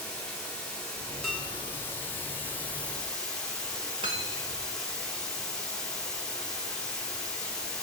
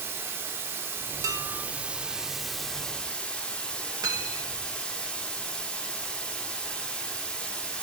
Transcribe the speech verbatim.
(no speech)